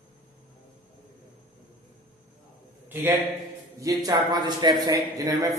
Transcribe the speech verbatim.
ठीक है, ये चार पांच स्टेप्स हैं जिन्हें हमें